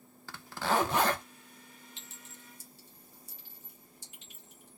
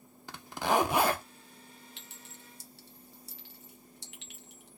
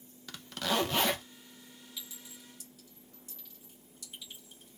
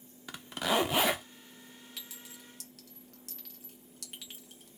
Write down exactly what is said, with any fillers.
(no speech)